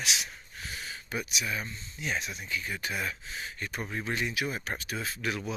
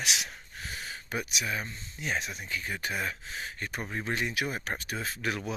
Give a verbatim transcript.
But um, yes, I think he could. Uh, he'd probably really enjoy it. Perhaps do a little work.